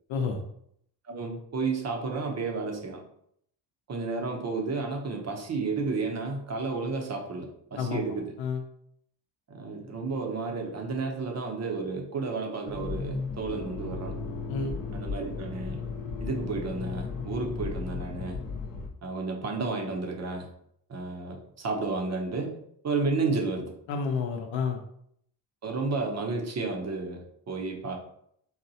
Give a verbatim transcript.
ஓஹோ! அப்ப போய் சாப்பிடுறோம். அப்படியே வேலை செய்றோம். கொஞ்ச நேரம் போகுது. ஆனா கொஞ்சம் பசி எடுக்குது. ஏன்னா, காலைல ஒழுங்கா சாப்பிடல. பசி ஆமாமா. எடுக்குது. அ. அ ரொம்ப ஒரு மாரியா இருக்கு. அந்த நேரத்தில தான் வந்து ஒரு கூட வேலை பார்க்குற ஒரு தோழன் வந்து வர்றான். ம். அந்த மாரி நானு இதுக்கு போயிட்டு வந்தேன். ஊருக்கு போயிட்டு வந்தேன் நானு. அ கொஞ்சம் பண்டம் வாங்கிட்டு வந்திருக்கிறேன். அ சாப்பிட வாங்கன்ட்டு ஒரு மின்னஞ்சல் வருது. ஆமாமா வரும். ஆ. ரொம்ப மகிழ்ச்சியா வந்து போய் பா